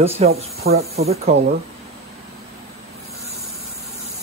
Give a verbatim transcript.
This helps prep for the color.